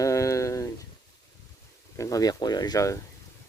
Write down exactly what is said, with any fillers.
ơi cái ngôi việc của rồi